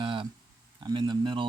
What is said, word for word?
Uh, I'm in the middle